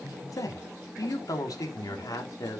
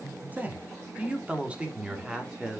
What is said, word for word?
Say, do you fellows think in your hats as